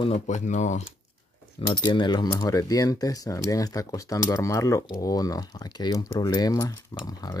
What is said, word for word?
uno pues no, no tiene los mejores dientes, también está costando armarlo o no. Aquí hay un problema, vamos a ver.